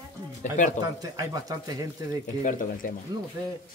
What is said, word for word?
Hay bastante, hay bastante gente de que... Experto en el tema. No sé,